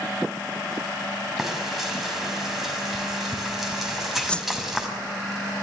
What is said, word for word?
(no speech)